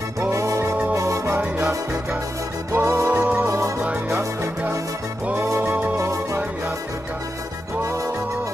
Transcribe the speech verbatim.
Oh, my Africa, oh, my Africa, oh, my Africa, oh.